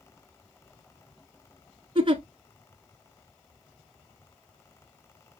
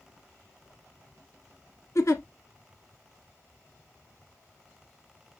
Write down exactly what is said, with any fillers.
(no speech)